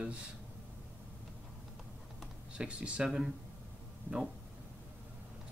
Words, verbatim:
is sixty-seven. Nope.